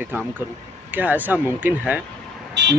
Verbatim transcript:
काम करूं? क्या ऐसा मुमकिन है?